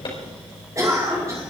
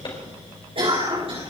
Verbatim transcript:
(no speech)